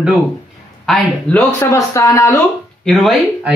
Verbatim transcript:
రెండు అండ్ లోక్సభ స్థానాలు ఇరవై